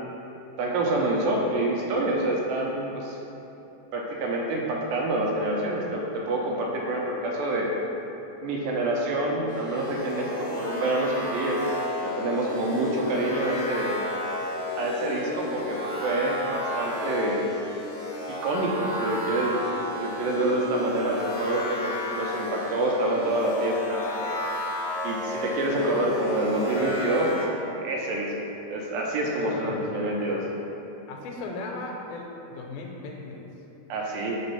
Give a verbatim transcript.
están causando insomnio y historias, o sea, están pues, prácticamente impactando a las generaciones. Te, te puedo compartir, por ejemplo, el caso de mi generación, al menos aquí en México, por primera vez aquí, tenemos como mucho cariño a ese, a ese disco porque fue bastante icónico, si lo quieres, si lo quieres ver de esta manera. Los impactó, estaba en toda la fiesta. Y si te quieres acordar como del dos mil veintidós, ese disco. Es, así es como suena el dos mil veintidós. Así sonaba el dos mil veintidós. Así.